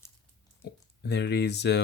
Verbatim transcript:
There is uh,